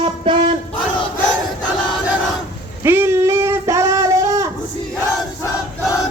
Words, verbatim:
দিল্লির দালালেরা